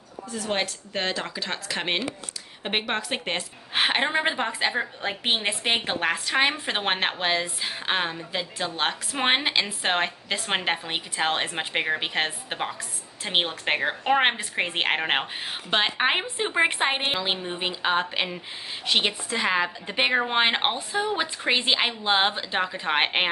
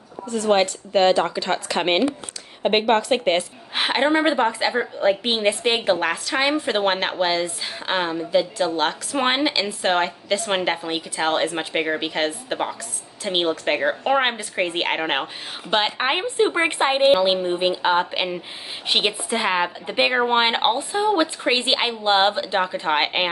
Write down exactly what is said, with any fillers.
This is what the DockATots Tots come in. A big box like this. I don't remember the box ever like being this big the last time for the one that was um, the deluxe one, and so I, this one definitely you could tell is much bigger because the box to me looks bigger, or I'm just crazy, I don't know. But I am super excited. Only moving up and she gets to have the bigger one. Also, what's crazy, I love DockATot, and